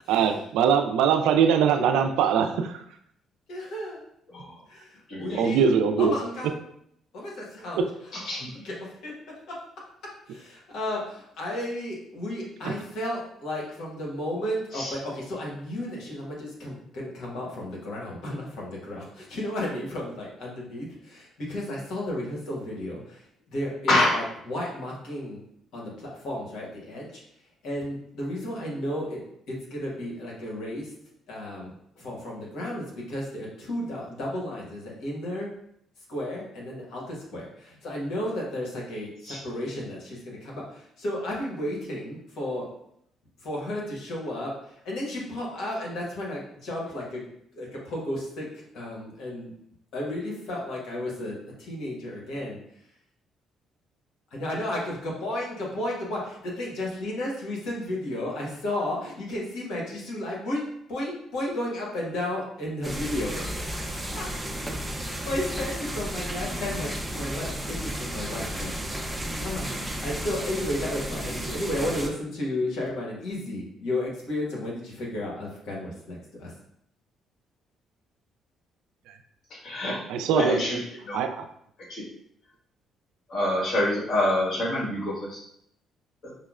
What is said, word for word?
Ah, malam malam Friday night dah, dah nampak lah. Obvious, obvious. What was that sound? uh, I we I felt like from the moment of like okay, so I knew that Shinama just come, can come out from the ground, but not from the ground. You know what I mean? From like underneath, because I saw the rehearsal video. There is like white marking on the platforms, right, the edge. And the reason why I know it, it's gonna be like erased um, from, from the ground is because there are two do- double lines. There's an inner square and then the outer square. So I know that there's like a separation that she's gonna come up. So I've been waiting for for her to show up, and then she popped out, and that's when I jumped like a like a pogo stick, um, and I really felt like I was a, a teenager again. I know, I know, I go, kaboing, kaboing, kaboing. The thing, Jaslina's recent video, I saw, you can see my Jisoo like, boing, boing, boing, going up and down in her video. Oh, it's actually from my left hand, my left hand is from my right hand. Ah, and so, anyway, that was my answer. Anyway, I want to listen to Shariman and Easy, your experience, and when did you figure out Afghan was next to us? I saw I actually, no, I, actually. Uh, Sherry, uh, Sherman, you go first.